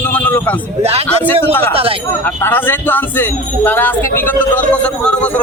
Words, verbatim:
অন্য লোক আনছে আর তারা যেহেতু আনছে তারা আজকে বিগত দশ বছর পনেরো বছর